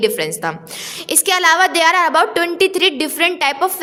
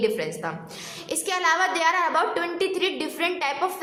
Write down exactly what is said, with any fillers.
Difference था। इसके अलावा there are about twenty three different type of